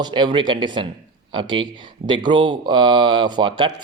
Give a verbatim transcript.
every condition. Okay, they grow uh, for cut